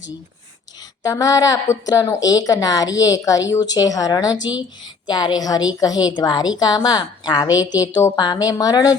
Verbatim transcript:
તમારા પુત્રનું એક નારીએ કર્યું છે હરણજી. ત્યારે હરિ કહે દ્વારિકામાં આવે તે તો પામે મરણજી.